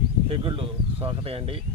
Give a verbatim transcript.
తెగుళ్ళు సోకతాయండి.